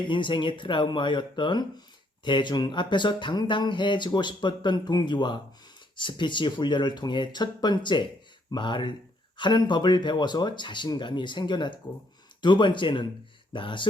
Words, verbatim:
인생의 트라우마였던 대중 앞에서 당당해지고 싶었던 동기와 스피치 훈련을 통해 첫 번째 말을 하는 법을 배워서 자신감이 생겨났고, 두 번째는 나